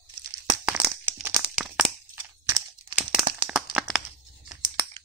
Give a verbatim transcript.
(no speech)